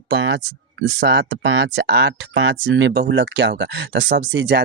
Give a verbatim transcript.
पाँच सात पाँच आठ पाँच में बहुलक क्या होगा? तो सबसे ज़्यादा